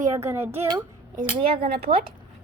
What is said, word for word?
we are gonna do is we are gonna put